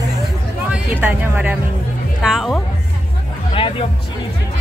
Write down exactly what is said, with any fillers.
Kita nyo maraming tao.